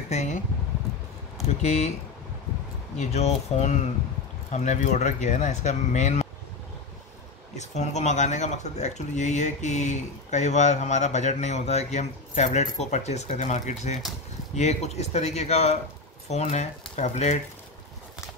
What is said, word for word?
सकते हैं ये, क्योंकि ये जो फ़ोन हमने अभी ऑर्डर किया है ना, इसका मेन इस फ़ोन को मंगाने का मकसद एक्चुअली यही है कि कई बार हमारा बजट नहीं होता है कि हम टैबलेट को परचेज़ करें मार्केट से। ये कुछ इस तरीके का फ़ोन है, टैबलेट